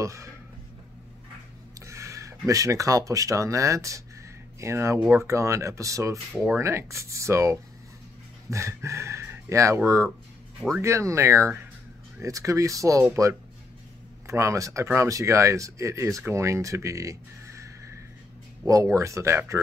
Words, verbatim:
mission accomplished on that, and I'll work on episode four next. So yeah, we're we're getting there. It's gonna be slow, but promise I promise you guys it is going to be well worth it after